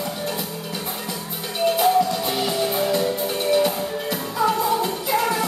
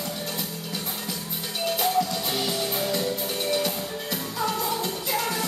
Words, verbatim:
(no speech)